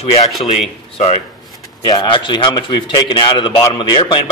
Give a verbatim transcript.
we actually, sorry, yeah, actually how much we've taken out of the bottom of the airplane.